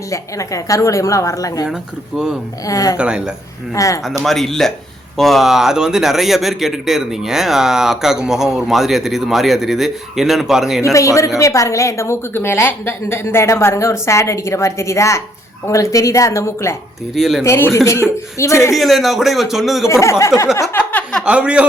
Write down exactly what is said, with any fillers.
இல்ல எனக்கு கருவளையம்லாம் வரலங்க. எனக்கு இருக்கோ எனக்கெல்லாம் இல்ல அந்த மாதிரி இல்ல. அது வந்து நிறைய பேர் கேட்டுக்கிட்டே இருந்தீங்க, அக்காவுக்கு முகம் ஒரு மாதிரியா தெரியுது மாதிரியா தெரியுது என்னன்னு பாருங்க. என்ன இவருக்குமே பாருங்களேன், இந்த மூக்குக்கு மேல இந்த இந்த இடம் பாருங்க ஒரு சேட் அடிக்கிற மாதிரி தெரியுதா? உங்களுக்கு தெரியுதா? அந்த மூக்குல தெரியல தெரியுது தெரியுது. இவர் தெரியலன்னா கூட இவ சொன்னதுக்கு அப்புறம் பார்த்தோம் அப்படியே